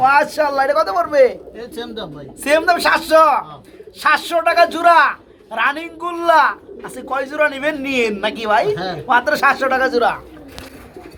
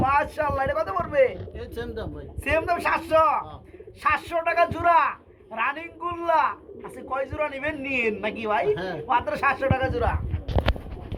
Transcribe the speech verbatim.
মাশাআল্লাহ, এটা কত পড়বে? সেম দাম ভাই, সেম দাম সাতশো। সাতশো টাকা জোড়া রানিং গুল্লা আছে। কয় জোড়া নেবেন নিয়েন নাকি ভাই? মাত্র সাতশো টাকা জোড়া।